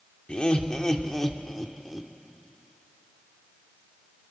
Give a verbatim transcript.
(no speech)